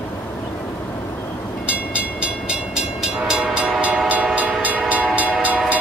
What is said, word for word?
(no speech)